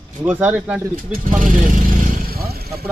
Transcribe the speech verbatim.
ఇంకోసారి ఇట్లాంటి పిచ్చి పిచ్చి మనం చేయాలి.